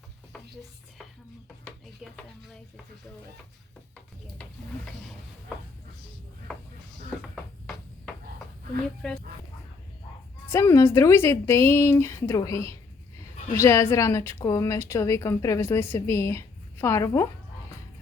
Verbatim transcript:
I just, um, I guess I'm lazy to do it. Okay. Can you press? Це у нас, друзі, день другий. Вже зраночку ми з чоловіком привезли собі фарбу.